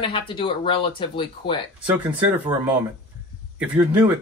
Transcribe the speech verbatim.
going to have to do it relatively quick. So consider for a moment, if you're new at